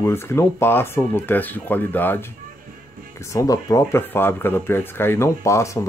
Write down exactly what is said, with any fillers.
que não passam no teste de qualidade, que são da própria fábrica da Pierre Sky e não passam